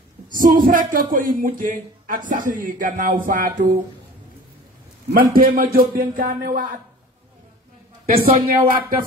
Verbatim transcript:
suuf rek a koy mujje ak sax yi gannaaw faatu man teema jóg dénkaane waat te soññe waat